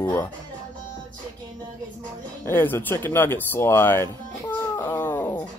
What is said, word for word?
Ooh. Hey, it's a chicken nugget slide. Whoa.